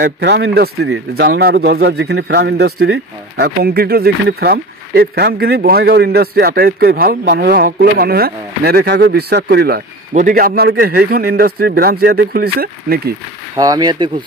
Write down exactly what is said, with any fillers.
Farm industry জালনা আৰু দৰ্জাৰ যিখিনি ফ্ৰাম ইণ্ডাষ্ট্ৰী কংক্ৰিটৰ যিখিনি ফ্ৰাম এই ফ্ৰামখিনি বঙাইগাঁৱৰ ইণ্ডাষ্ট্ৰী আটাইতকৈ ভাল মানুহে সকলো মানুহে নেদেখাকৈ বিশ্বাস কৰি লয় গতিকে আপোনালোকে সেইখন ইণ্ডাষ্ট্ৰী ব্ৰাঞ্চ ইয়াতে খুলিছে নেকি? হ্যাঁ আমি ইয়াতে খুলিছো।